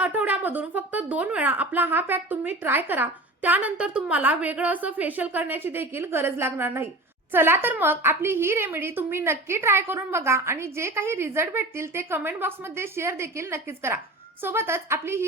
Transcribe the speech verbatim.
आठवड्यामधून फक्त दोन वेळा आपला हा पॅक तुम्ही ट्राय करा. त्यानंतर तुम्हाला वेगळं असं फेशियल करण्याची देखील गरज लागणार नाही. चला तर मग आपली ही रेमेडी तुम्ही नक्की ट्राय करून बघा आणि जे काही रिझल्ट भेटतील ते कमेंट बॉक्समध्ये शेअर देखील नक्कीच करा. सोबतच आपली ही